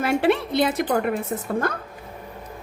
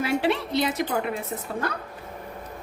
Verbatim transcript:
వెంటనే ఇలాచీ పౌడర్ వేసేసుకుందాం.